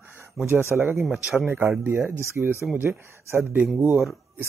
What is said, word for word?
मुझे ऐसा लगा कि मच्छर ने काट दिया है, जिसकी वजह से मुझे शायद डेंगू और